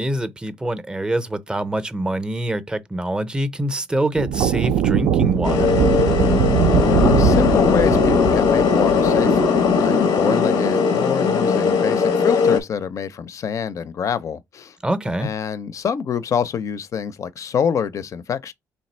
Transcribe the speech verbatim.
is that people in areas without much money or technology can still get safe drinking water. Simple ways people can make water safer, like boiling it or using basic filters that are made from sand and gravel. Okay. And some groups also use things like solar disinfection.